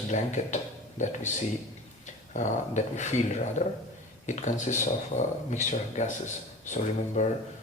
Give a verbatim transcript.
blanket that we see, uh, that we feel rather, it consists of a mixture of gases. So remember,